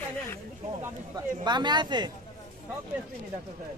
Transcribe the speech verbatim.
বামে আছে সব পেস্টিনি ডাক্তার সাহেব।